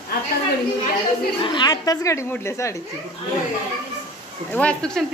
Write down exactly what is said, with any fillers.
आताच घडी मोडल्या साडीची वास्तुक